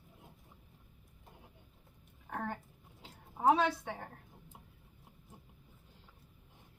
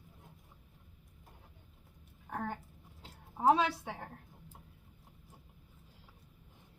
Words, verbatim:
All right, almost there.